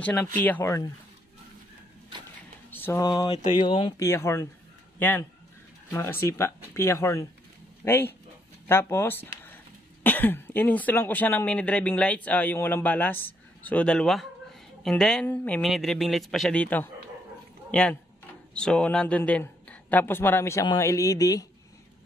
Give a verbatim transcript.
siya ng pia horn. So, ito yung pia horn. Yan. Mga kasipa. Pia horn. Okay? Tapos, in-installan ko siya ng mini driving lights. Uh, yung walang balas. So, dalawa. And then, may mini driving lights pa siya dito. Yan. So, nandun din. Tapos, marami siyang mga L E D.